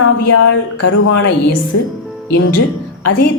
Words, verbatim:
ஆவியால் கருவான இயேசு இன்று அதே